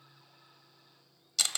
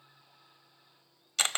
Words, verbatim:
(no speech)